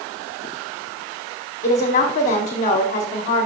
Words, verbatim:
It is enough for them to know it has been harmless.